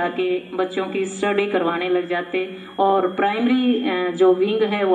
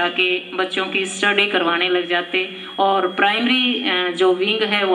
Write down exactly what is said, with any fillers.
के बच्चों की स्टडी करवाने लग जाते और प्राइमरी जो विंग है